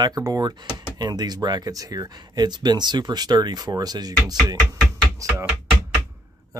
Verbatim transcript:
backer board and these brackets here. It's been super sturdy for us, as you can see. So